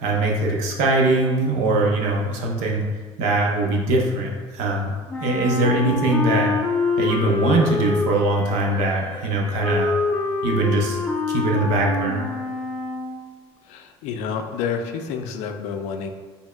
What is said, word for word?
uh, make it exciting, or you know something that will be different. Um, i- is there anything that that you've been wanting to do for a long time that you know kind of you've been just keeping in the back burner? You know, there are a few things that I've been wanting